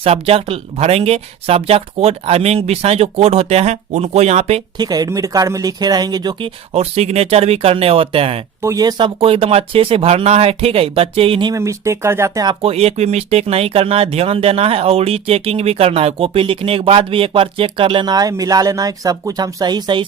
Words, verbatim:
Subject भरेंगे, subject code अमीन विषय जो कोड होते हैं उनको यहाँ पे ठीक है एडमिट कार्ड में लिखे रहेंगे जो कि, और सिग्नेचर भी करने होते हैं। तो ये सबको एकदम अच्छे से भरना है ठीक है। बच्चे इन्हीं में मिस्टेक कर जाते हैं, आपको एक भी मिस्टेक नहीं करना है, ध्यान देना है और री चेकिंग भी करना है। कॉपी लिखने के बाद भी एक बार चेक कर लेना है, मिला लेना है सब कुछ हम सही सही